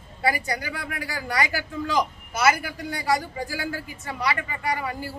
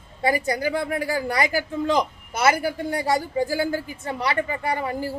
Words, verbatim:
కానీ చంద్రబాబు నాయుడు గారి నాయకత్వంలో కార్యకర్తలనే కాదు ప్రజలందరికీ ఇచ్చిన మాట ప్రకారం అన్ని